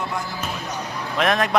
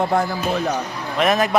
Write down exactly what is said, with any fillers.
Baba ng bola. Wala nagba